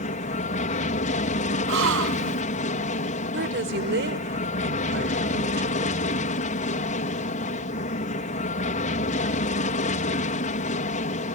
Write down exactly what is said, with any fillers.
Where does he live?